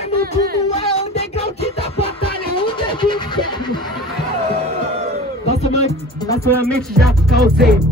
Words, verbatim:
No Google é o negão que dá batalha, onde é que quer? Nossa, minha mente já causei.